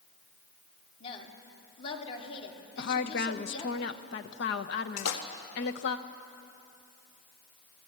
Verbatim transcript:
No, love it or hate it. The hard ground was torn up by the plow of Adamant, and the clock...